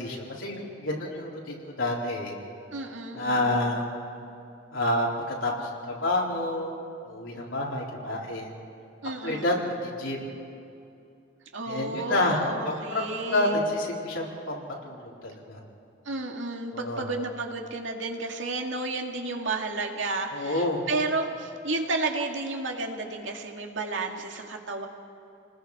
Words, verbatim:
ehersisyo kasi gano'n yung routine ko dati, eh, na, Mm. ah, pagkatapos ng trabaho, uuwi ng bahay, kakain, after that Mm. maggi-gym. And yun na, Oh, parang kumbaga okey. nagsisilbi siyang pampatulog talaga. Mm, 'pag Oo. pagod na pagod ka na din kasi 'no, yun din yung mahalaga. Oo. Pero yun talaga din yung maganda din kasi may balanse sa katawan.